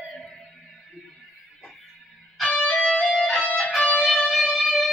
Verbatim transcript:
(no speech)